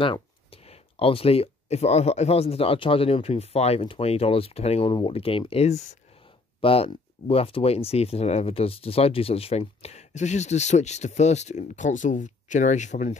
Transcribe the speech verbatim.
Now, obviously, if I, if I was into that, I'd charge anywhere between five and twenty dollars, depending on what the game is. But we'll have to wait and see if Nintendo ever does decide to do such a thing. Especially as the Switch is the first console generation from Nintendo